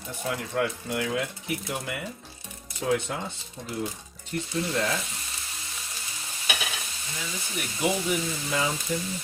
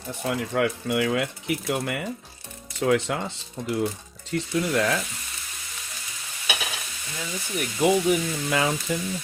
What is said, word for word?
That's one you're probably familiar with, Kikkoman soy sauce. We'll do a teaspoon of that. And then this is a Golden Mountain